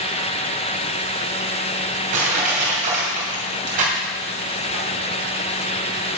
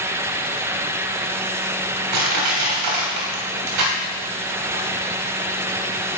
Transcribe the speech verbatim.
(no speech)